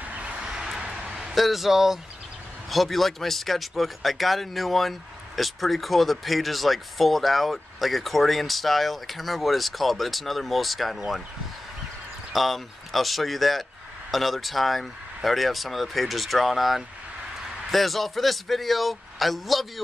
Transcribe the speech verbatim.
That is all. Hope you liked my sketchbook. I got a new one. It's pretty cool. The pages like fold out like accordion style. I can't remember what it's called, but it's another Moleskine one. Um, I'll show you that another time. I already have some of the pages drawn on. That is all for this video. I love you.